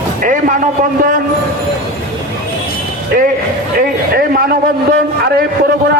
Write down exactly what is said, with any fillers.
এই মানববন্ধন এই এই মানববন্ধন আর এই প্রোগ্রাম